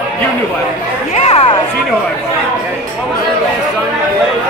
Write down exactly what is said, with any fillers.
You knew I was. Yeah. She knew I was. What was your last song you played?